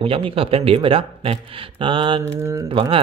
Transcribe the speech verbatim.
cũng giống như cái hộp trang điểm vậy đó nè, nó vẫn là